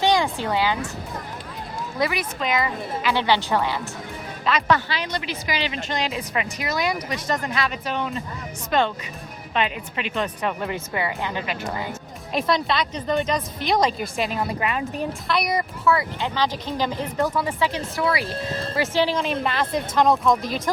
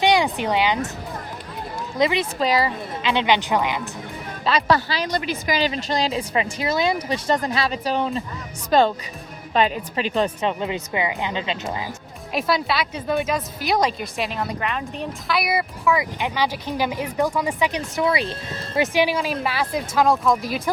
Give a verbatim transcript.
Fantasyland, Liberty Square, and Adventureland. Back behind Liberty Square and Adventureland is Frontierland, which doesn't have its own spoke, but it's pretty close to Liberty Square and Adventureland. A fun fact is, though it does feel like you're standing on the ground, the entire park at Magic Kingdom is built on the second story. We're standing on a massive tunnel called the Utility